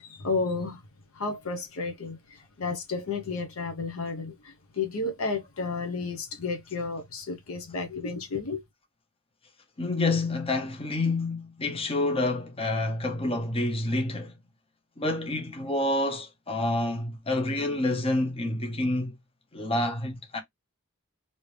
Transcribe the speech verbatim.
Oh, how frustrating. That's definitely a travel hurdle. Did you at uh, least get your suitcase back eventually? Mm, Yes, uh, thankfully it showed up a couple of days later. But it was um, a real lesson in picking light